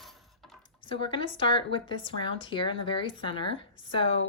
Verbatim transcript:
So we're going to start with this round here in the very center. So